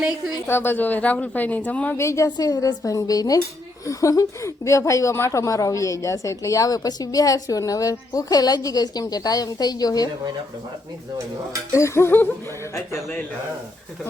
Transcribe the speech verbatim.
તો બાજુ હવે રાહુલભાઈ ની જમવા બે જશે, હરેશભાઈ બે ને બે ભાઈઓ માટો મારો આવી જશે એટલે આવે પછી બેહારશું. અને હવે ભૂખે લાગી ગઈ કેમ કે ટાઈમ થઈ ગયો છે.